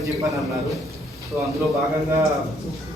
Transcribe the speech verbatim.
చెప్పని అన్నారు. సో అందులో భాగంగా